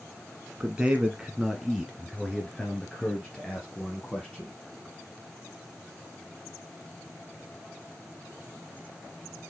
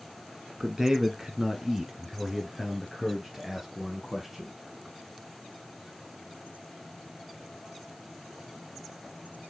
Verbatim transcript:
But David could not eat until he had found the courage to ask one question.